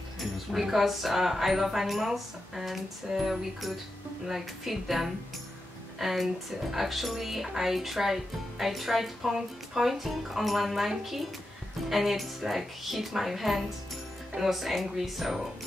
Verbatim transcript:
because uh, I love animals, and uh, we could like feed them. And uh, actually I tried I tried point, pointing on one monkey, and it like hit my hand and was angry, so